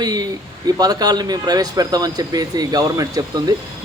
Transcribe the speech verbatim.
ఈ ఈ పథకాలను మేము ప్రవేశపెడతామని చెప్పేసి గవర్నమెంట్ చెప్తుంది.